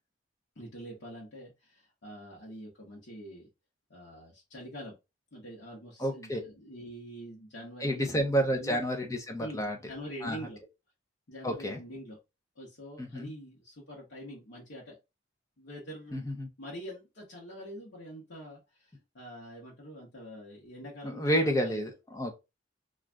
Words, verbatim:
Literally చెప్పాలంటే ఆహ్, అది ఒక మంచి ఆహ్, చలికాలం. అంటే ఆల్‌మోస్ట్ జ ఓకే. ఈ ఈ జనవరి, డిసెంబర్, ఫిబ్రవరి జనవరి, డిసెంబర్ హ్మ్. లాంటి. జనవరి ఆ! ఎండింగ్‌లో, ఓకే. జనవరి ఓకే. ఎండింగ్‌లో. సో, హుహు. అది సూపర్ టైమింగ్. మంచి అంటే వెదర్ హుహుహు. మరీ అంత చల్లగా లేదు. మరి అంత ఆహ్, ఏమంటారు అంత ఎండాకాలం ఉన్నట్టు గూడా వేడిగా కాదు. లేదు. ఓహ్!